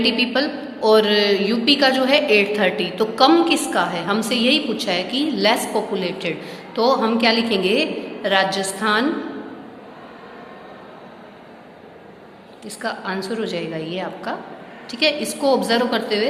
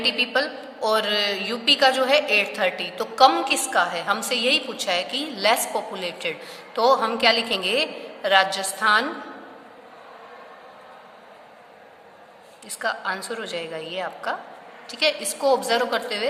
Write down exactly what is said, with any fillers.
People और UP का जो है आठ सौ तीस। तो कम किसका है, हमसे यही पूछा है कि लेस पॉपुलेटेड। तो हम क्या लिखेंगे, राजस्थान, इसका आंसर हो जाएगा ये आपका। ठीक है, इसको ऑब्जर्व करते हुए